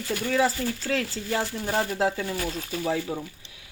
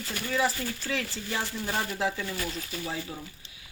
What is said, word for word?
Другий раз не відкриється, я з ним ради дати не можу, з тим вайбером.